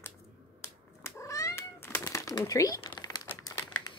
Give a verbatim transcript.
Little treat.